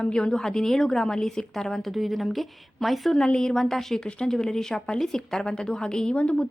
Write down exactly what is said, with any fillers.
ನಮಗೆ ಒಂದು ಹದಿನೇಳು ಗ್ರಾಮಲ್ಲಿ ಸಿಗ್ತಾ ಇರುವಂಥದ್ದು. ಇದು ನಮಗೆ ಮೈಸೂರಿನಲ್ಲಿ ಇರುವಂಥ ಶ್ರೀಕೃಷ್ಣ ಜ್ಯುವೆಲರಿ ಶಾಪಲ್ಲಿ ಸಿಗ್ತಾ ಇರುವಂಥದ್ದು. ಹಾಗೆ ಈ ಒಂದು